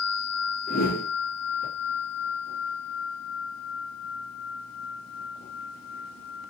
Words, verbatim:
(no speech)